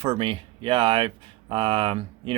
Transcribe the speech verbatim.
for me. Yeah, I, um, you know.